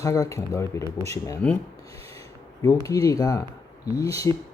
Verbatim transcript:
사각형 넓이를 보시면 요 길이가 이십